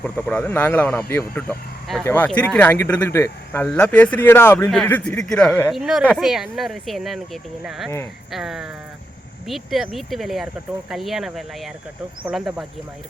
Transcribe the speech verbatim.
கொடுத்தக்கூடாது, நாங்களும் அவனை அப்படியே விட்டுட்டோம். ஓகேவா? சிரிக்கிறேன் அங்கிட்டு இருந்துகிட்டு, நல்லா பேசுறீங்கடா அப்படின்னு சொல்லிட்டு சிரிக்கிறாங்க. இன்னொரு விஷயம் இன்னொரு விஷயம் என்னன்னு கேட்டீங்கன்னா, வீட்டு வீட்டு வேலையா இருக்கட்டும், கல்யாண வேலையா இருக்கட்டும், குழந்தை பாக்கியமா இருக்கட்டும்,